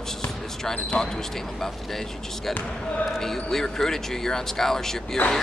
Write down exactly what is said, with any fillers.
is trying to talk to his team about today is you just got to, I mean, you, we recruited you, you're on scholarship, you're here.